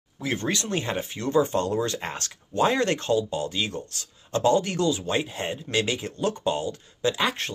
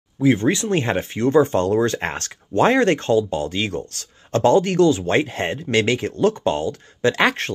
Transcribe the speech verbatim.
We've recently had a few of our followers ask, why are they called bald eagles? A bald eagle's white head may make it look bald, but actually